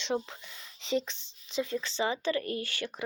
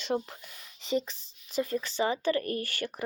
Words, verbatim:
щоб фікс... це фіксатор і ще